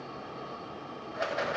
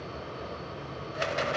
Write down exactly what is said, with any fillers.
(no speech)